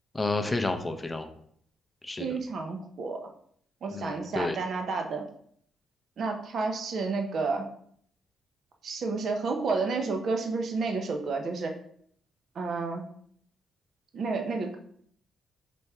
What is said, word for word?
呃，非常火，非常火。是的。非常火。我想一嗯，下，加对。拿大的，那它是那个是不是很火的那首歌？是不是那个首歌？就是嗯，那个那个歌